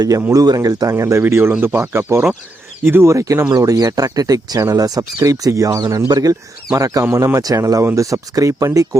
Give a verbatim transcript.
முழு விவரங்கள் தாங்க இந்த வீடியோவில் வந்து பார்க்க போகிறோம். இது வரைக்கும் நம்மளுடைய டிராக்டர் டெக் சேனலை சப்ஸ்கிரைப் செய்யாத நண்பர்கள் மறக்காமல் நம்ம சேனலை வந்து சப்ஸ்கிரைப் பண்ணி